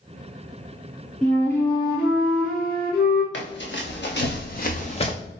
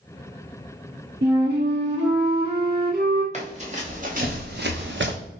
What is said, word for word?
(no speech)